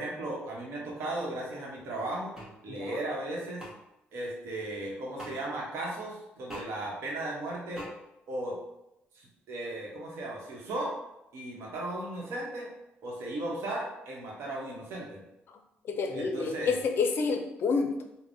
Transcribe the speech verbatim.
ejemplo, a mí me ha tocado, gracias a mi trabajo, leer a veces, este, ¿cómo se llama? Casos donde la pena de muerte, o, eh, ¿cómo se llama? Se usó y mataron a un inocente, o se iba a usar en matar a un inocente. Entonces, ese, ese es el punto.